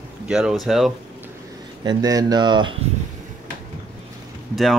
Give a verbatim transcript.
Ghetto as hell. And then uh, down